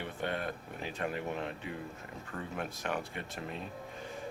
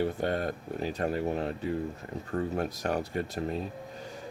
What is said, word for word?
with that. Anytime they want to do improvements, sounds good to me.